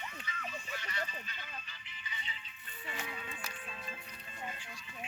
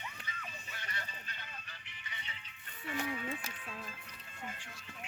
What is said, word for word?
Це не necessary.